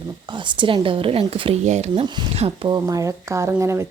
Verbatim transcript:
First രണ്ട് അവർ ഞങ്ങൾക്ക് free ആയിരുന്നു. അപ്പോൾ മഴക്കാറിങ്ങനെ